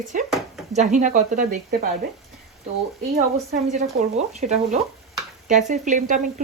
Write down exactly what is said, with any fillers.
জানি না কতটা দেখতে পারবে। তো এই অবস্থায় আমি যেটা করব সেটা হলো গ্যাসের ফ্লেমটা আমি একটু